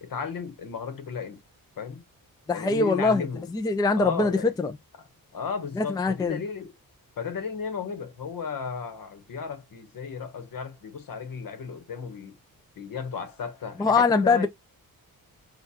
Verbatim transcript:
اتعلم المهارات دي كلها انت، فاهم؟ ده حقيقي مين اللي والله، بس علمه؟ دي دي اللي عند ربنا، اه دي ده فطره. اه جت بالظبط، معاها فدي كده. دليل، فده دليل ان هي موهبه. هو بيعرف ازاي يرقص، بيعرف بيبص على رجل اللعيب اللي قدامه، بي... بياخده على الثابته، الله حاجات اعلم بقى. كده.